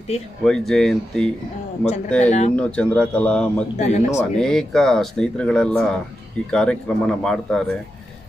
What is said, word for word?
ವೈಜಯಂತಿ ಮತ್ತು ಇನ್ನು ಚಂದ್ರಕಲಾ ಮತ್ತು ಇನ್ನೂ ಅನೇಕ ಸ್ನೇಹಿತರುಗಳೆಲ್ಲ ಈ ಕಾರ್ಯಕ್ರಮನ ಮಾಡ್ತಾರೆ.